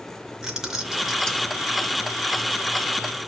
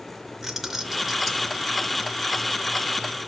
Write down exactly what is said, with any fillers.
(no speech)